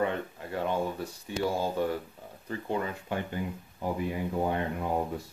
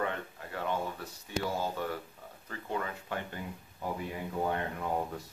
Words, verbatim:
I, I got all of this steel, all the uh, three quarter inch piping, all the angle iron, and all of this